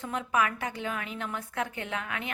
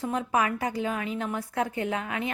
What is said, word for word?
समोर पान टाकलं आणि नमस्कार केला आणि